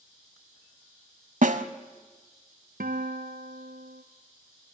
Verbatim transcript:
(no speech)